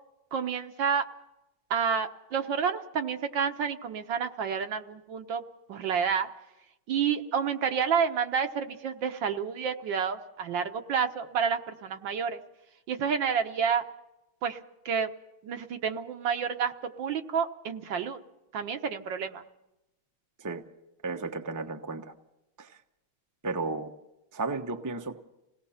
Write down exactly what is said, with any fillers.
comienza a, los órganos también se cansan y comienzan a fallar en algún punto por la edad y aumentaría la demanda de servicios de salud y de cuidados a largo plazo para las personas mayores. Y esto generaría, pues, que necesitemos un mayor gasto público en salud. También sería un problema. Sí, eso hay que tenerlo en cuenta. Pero, ¿sabes? Yo pienso